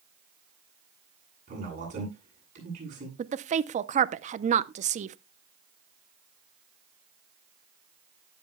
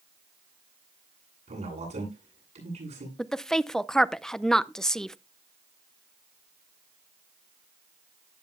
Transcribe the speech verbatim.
But now, Watson, didn't you think... But the faithful carpet had not deceived